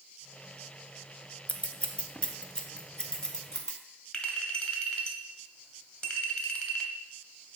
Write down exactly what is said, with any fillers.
(no speech)